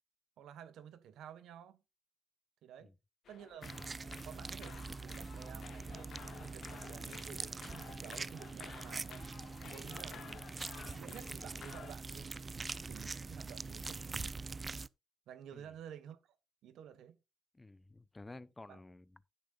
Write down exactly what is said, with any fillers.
Hoặc là hai vợ chồng đi tập thể thao với nhau. Thì đấy, Ừm. tất nhiên là con bạn có thể rủ bạn bè này kia, nhưng mà việc mà để mình dự định kéo lên cái lịch hẹn hò này, tôi nghĩ là tốt nhất thì bạn với vợ bạn nên tìm những cái hoạt động thể dục, dành nhiều thời gian Ừm. cho gia đình hơn, ý tôi là thế. Ừm, thật ra còn